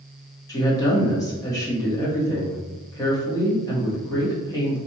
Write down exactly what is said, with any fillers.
She had done this, as she did everything, carefully and with great painfulness.